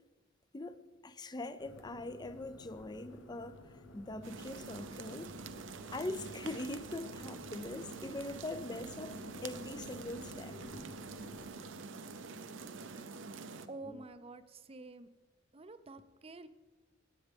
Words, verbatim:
You know, I swear if I ever join a W K circle, I'll scream from happiness even if I mess up every single step. Oh my god, same. You know, Dabke